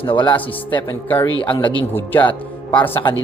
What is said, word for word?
Nawala si Stephen Curry ang naging hudyat para sa kanila